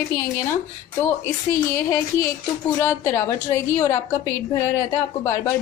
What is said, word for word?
पिएंगे ना तो इससे ये है कि एक तो पूरा तरावट रहेगी और आपका पेट भरा रहता है, आपको बार बार